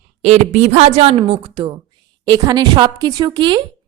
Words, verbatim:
এর বিভাজন মুক্ত। এখানে সব কিছু কি